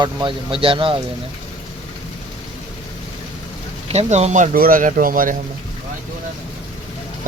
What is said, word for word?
મજા ના આવે ને કેમ તમે અમારે ડોરા કાઢો અમારે સામે